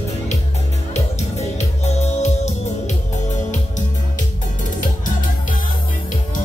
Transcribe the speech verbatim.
(no speech)